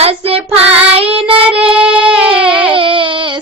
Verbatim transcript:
असे फाईन रे